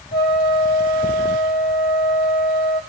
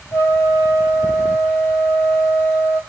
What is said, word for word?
(no speech)